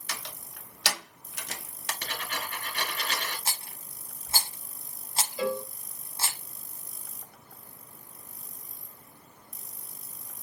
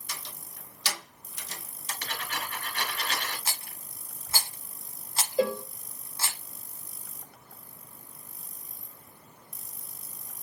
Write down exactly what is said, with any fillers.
(no speech)